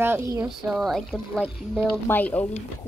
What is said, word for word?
out here so I could like build my own